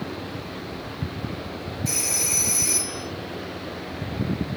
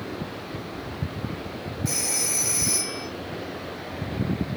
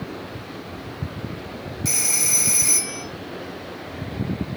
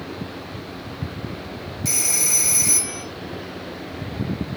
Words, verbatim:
(no speech)